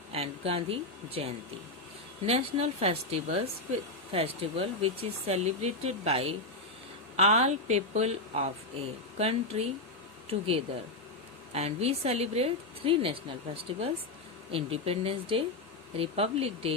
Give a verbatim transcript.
and Gandhi Jayanti. National festivals, festival which is celebrated by all people of a country together. And we celebrate three national festivals: Independence Day, Republic Day,